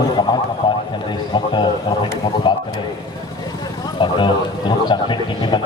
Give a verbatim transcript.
कमाल का पारी चल रही इस वक्त, जो बात करें और जो ग्रुप चैंपियन टीम